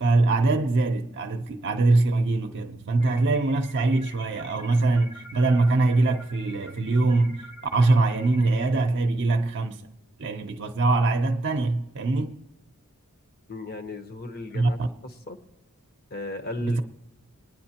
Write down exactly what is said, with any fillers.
فالاعداد زادت، اعداد اعداد الخريجين وكده، فانت هتلاقي المنافسه عليت شويه. او مثلا بدل ما كان هيجي لك في ال- في اليوم عشرة عيانين العياده، هتلاقي بيجي لك خمسه، لان بيتوزعوا على عيادات تانية، فاهمني؟ يعني ظهور الجامعات الخاصة آه، قلل